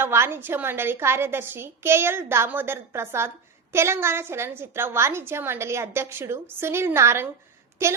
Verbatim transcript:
వాణిజ్య మండలి కార్యదర్శి కెఎల్ దామోదర్ ప్రసాద్, తెలంగాణ చలనచిత్ర వాణిజ్య మండలి అధ్యక్షుడు సునీల్ నారంగ్,